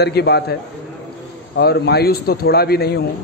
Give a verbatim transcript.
की बात है और मायूस तो थोड़ा भी नहीं हूँ।